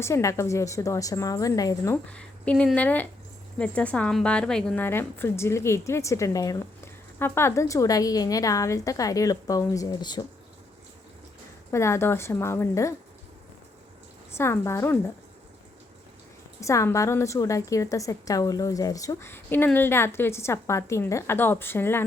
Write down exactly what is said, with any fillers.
ദോശ ഉണ്ടാക്കാൻ വിചാരിച്ചു. ദോശമാവ് ഉണ്ടായിരുന്നു. പിന്നെ ഇന്നലെ വെച്ച സാമ്പാർ വൈകുന്നേരം ഫ്രിഡ്ജിൽ കയറ്റി വെച്ചിട്ടുണ്ടായിരുന്നു. അപ്പോൾ അതും ചൂടാക്കി കഴിഞ്ഞാൽ രാവിലത്തെ കാര്യം എളുപ്പമാവും വിചാരിച്ചു. അപ്പോൾ ഇതാ ദോശമാവുണ്ട്, സാമ്പാറുണ്ട്. സാമ്പാറൊന്ന് ചൂടാക്കിയെടുത്താൽ സെറ്റാവുമല്ലോ വിചാരിച്ചു. പിന്നെ ഇന്നലെ രാത്രി വെച്ച ചപ്പാത്തി ഉണ്ട്, അത് ഓപ്ഷനിലാണ്.